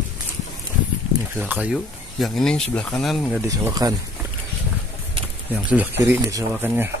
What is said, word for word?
Ini villa kayu. Yang ini sebelah kanan nggak disewakan, yang sebelah kiri disewakannya.